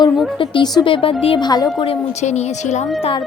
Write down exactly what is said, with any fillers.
ওর মুখটা tissue paper দিয়ে ভালো করে মুছে নিয়েছিলাম। তার